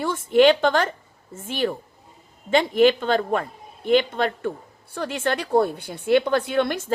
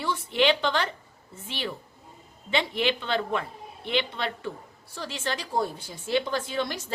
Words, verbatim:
use a power zero, then a power one, a power two. So these are the coefficients. A power zero means